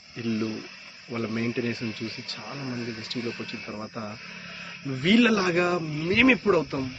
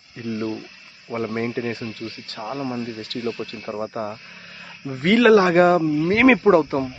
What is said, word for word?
ఇల్లు వాళ్ళ మెయింటెనెన్స్ని చూసి చాలామంది వెస్టీజ్లోకి వచ్చిన తర్వాత వీళ్ళలాగా మేము ఎప్పుడు అవుతాం,